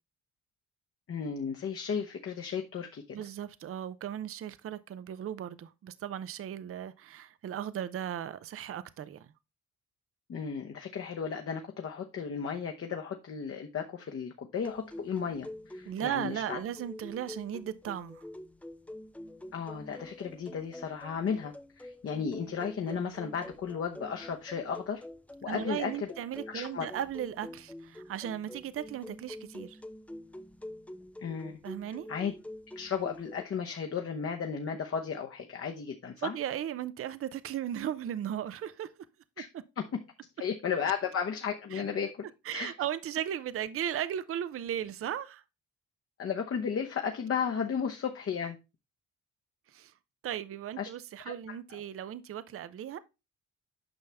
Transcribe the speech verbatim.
إمم، زي الشاي فكرة الشاي التركي كده. بالضبط آه، وكمان الشاي الكرك كانوا بيغلوه برضه، بس طبعًا الشاي ال الأخضر ده صحّي أكتر يعني. إمم، ده فكرة حلوة، لأ ده أنا كنت باحط المَيّة كده، باحط ال الباكو في الكوباية وأحط فوقيه المَيّة، يعني لا، مش لأ، مع لازم تغليه عشان يدّي الطعم. آه، لأ ده فكرة جديدة دي صراحة، هاعملها. يعني أنتِ رأيِك إن أنا مثلًا بعد كل وجبة أشرب شاي أخضر، أنا وقبل رأيي إن الأكل أنتِ تعملي أشرب الكلام مَيّة؟ ده قبل الأكل، عشان لمّا تيجي تاكلي ما تاكليش كتير، إمم، فاهماني؟ عادي اشربه قبل الأكل مش هيضر المعدة إن المعدة فاضية أو حاجة، عادي جدًا صح؟ فاضية إيه، ما أنتِ قاعدة تاكلي من أول النهار. صحيح ما أنا بابقى قاعدة ما باعملش حاجة غير إن أنا باكل. أو أنتِ شكلِك بتأجّلي الأكل كلّه بالليل، صح؟ أنا باكل بالليل فأكيد بقى هاهضمه الصبح يعني. طيب يبقى أنتِ أش بُصّي حاولي إن أنتِ إيه، لو أنتِ واكلة قبليها